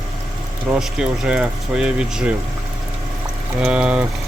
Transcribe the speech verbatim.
трошки вже своє віджив. Е,